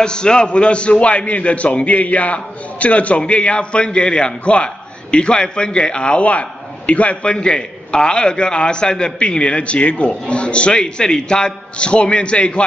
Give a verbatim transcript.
十二伏特是外面的总电压，这个总电压分给两块，一块分给 R 一， 一块分给 R 二跟 R 三的并联的结果，所以这里它后面这一块。